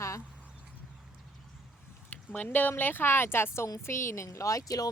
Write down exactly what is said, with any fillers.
เหมือนเดิมเลยค่ะจัดส่งฟรีหนึ่งร้อยกิโล